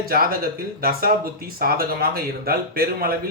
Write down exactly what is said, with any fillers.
ஜாதகத்தில் தசா புத்தி சாதகமாக இருந்தால் பெருமளவில்